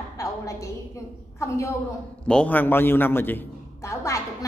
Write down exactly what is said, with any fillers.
đầu là chị không vô luôn. Bổ hoang bao nhiêu năm rồi chị? Cỡ ba chục năm.